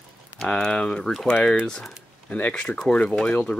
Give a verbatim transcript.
Um, it requires an extra quart of oil to